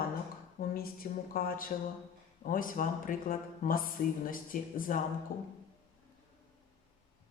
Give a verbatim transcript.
у місті Мукачево. Ось вам приклад масивності замку.